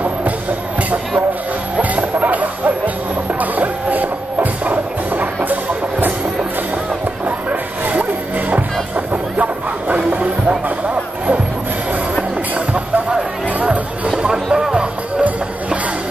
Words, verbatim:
Come on.